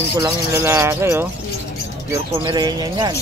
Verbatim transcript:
Ko lang yung lalaki, oh. Pure Pomeranian yan.